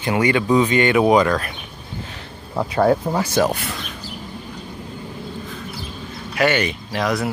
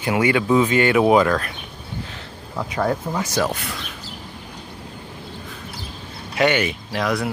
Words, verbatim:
Can lead a Bouvier to water. I'll try it for myself. Hey, now isn't